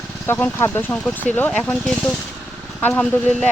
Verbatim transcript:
তখন খাদ্য সংকট ছিল। এখন কিন্তু আলহামদুলিল্লাহ